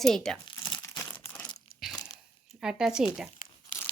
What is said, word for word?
এটা, আরটা আছে এটা।